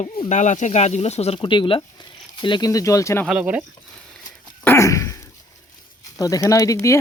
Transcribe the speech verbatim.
ডাল আছে গাছগুলো শসার কুটিগুলো এগুলো কিন্তু জ্বলছে না ভালো করে। তো দেখে নাও এই দিক দিয়ে